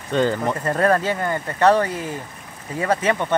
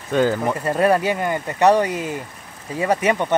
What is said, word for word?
Sí, porque se enredan bien en el pescado y se lleva tiempo para